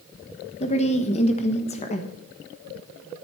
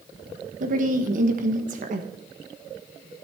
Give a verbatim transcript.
Liberty and independence forever.